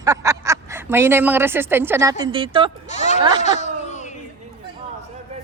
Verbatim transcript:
Mahina yung mga resistensya natin dito.